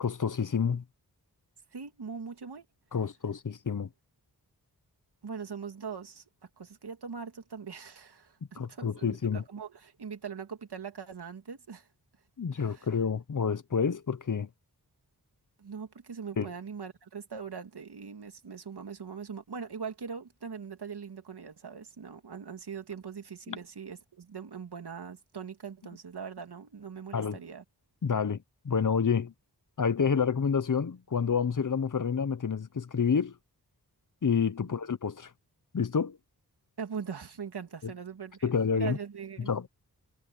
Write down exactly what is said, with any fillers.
Costosísimo, Sí, muy, mucho, muy. costosísimo, Bueno, somos dos. La cosa es que ella toma harto también. Entonces me toca costosísimo. como invitarle una copita en la casa antes. Yo creo, o después, porque No, porque se me puede eh, animar en el restaurante y me, me suma, me suma, me suma. Bueno, igual quiero tener un detalle lindo con ella, ¿sabes? No, han, han sido tiempos difíciles y estamos de- en buena tónica, entonces la verdad no, no me dale, molestaría. dale. Bueno, oye, ahí te dejé la recomendación. Cuando vamos a ir a la Monferrina, me tienes que escribir y tú pones el postre. ¿Listo? Me apunto, me encanta, suena súper Que te bien. vaya bien. Gracias, Miguel. Chao.